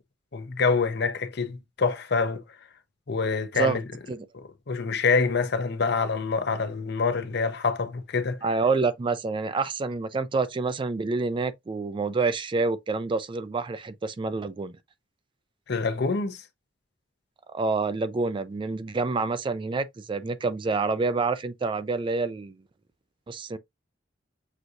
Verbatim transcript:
والجو هناك أكيد تحفة و... بالظبط وتعمل كده. وشاي مثلا بقى على النار، على النار اللي هي الحطب وكده. هقول لك مثلا يعني احسن مكان تقعد فيه مثلا بالليل هناك وموضوع الشاي والكلام ده قصاد البحر، حته اسمها اللاجونه. اللاجونز. اه اللاجونه، بنتجمع مثلا هناك، زي بنركب زي عربيه بقى، عارف انت العربيه اللي هي النص